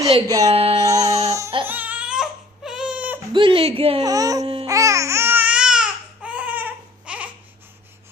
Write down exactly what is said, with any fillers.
Bulaga. Bulaga.